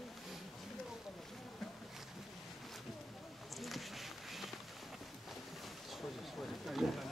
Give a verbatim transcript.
说着说着。